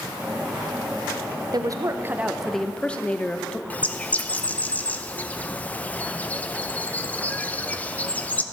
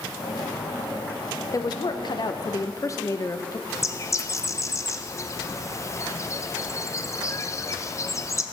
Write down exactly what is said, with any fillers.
There was work cut out for the impersonator of...